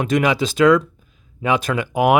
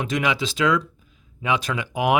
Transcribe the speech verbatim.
Do not disturb. Now turn it on.